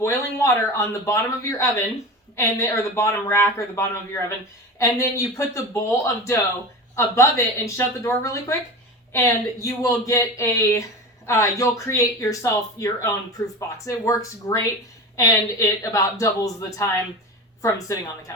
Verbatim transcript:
boiling water on the bottom of your oven, and then, or the bottom rack or the bottom of your oven, and then you put the bowl of dough above it and shut the door really quick, and you will get a, uh, you'll create yourself your own proof box. It works great, and it about doubles the time from sitting on the couch.